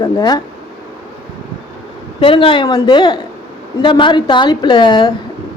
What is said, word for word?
பெருங்காயம் வந்து இந்த மாதிரி தாளிப்பில்